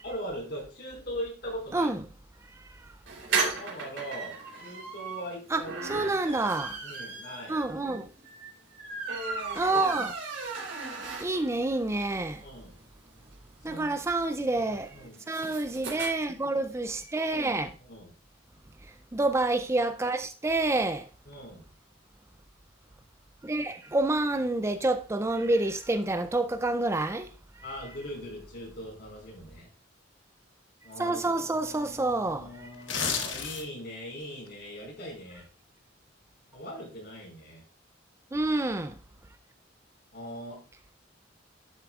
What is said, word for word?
あるある。だから中東行ったことない。うん。だから中東は行ったことない。あ、そうなんだ。うん、ない。うんうん。ああ、いいねいいね。うん、だからサウジで、サウジでゴルフして、うん、ドバイ冷やかして、うん、で、オマーンでちょっとのんびりしてみたいなとおかかんぐらい。ああ、ぐるぐる中東楽しむね。そうそうそうそうそう。いいねいいね、やりたいね。悪くないね。うん。ああ、